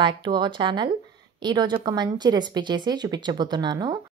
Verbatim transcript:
Back to our channel. ఈరోజు ఒక మంచి రెసిపీ చేసి చూపించబోతున్నాను.